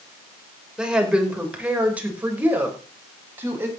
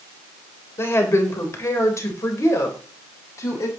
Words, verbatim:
They had been prepared to forgive, to